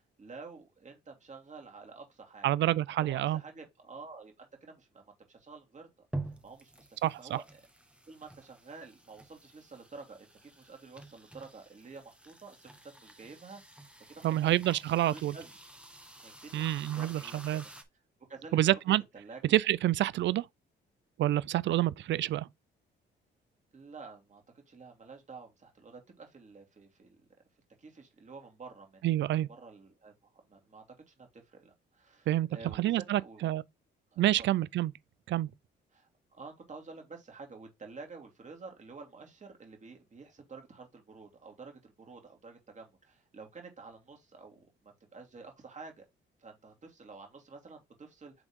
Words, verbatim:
لو أنت مشغّل على أقصى على حاجة، درجة لو عالية أقصى آه. حاجة يبقى آه، يبقى أنت كده مش ما أنت مش هتشغّل inverter ما هو مش مستفيد، صح، ما هو صح. آآ طول ما أنت شغّال ما وصلتش لسه للدرجة التكييف مش قادر يوصّل للدرجة اللي هي محطوطة، الترموستات مش جايبها، فكده هو م خلاص هيفضل شغّال على هيبتدي طول. يتأزم، هيبتدي إمم، هيفضل يعمل شغّال. وكذلك وبالذات برضه كمان التلاجة. بتفرق في مساحة الأوضة والّا في مساحة الأوضة ما بتفرقش بقى؟ لأ، ما أعتقدش لأ، ما لهاش دعوة بمساحة الأوضة، بتبقى في ال في في ال في التكييف الش اللي هو من برّه، من أيوه، من أيوه. برّه ال ما ما أعتقدش إنها بتفرق لأ. فهمتك، آآ طب خلّيني وبالذات أسألك و ماشي اتفضل. كمّل، كمّل، كمّل. آه، كنت عاوز أقول لك بس حاجة، والتلاجة والفريزر اللي هو المؤشر اللي بي بيحسب درجة حرارة البرودة أو درجة البرودة أو درجة التجمُّد، لو كانت على النُص أو ما بتبقاش زي أقصى حاجة، فأنت هتفصل، لو على النُص مثلًا بتفصل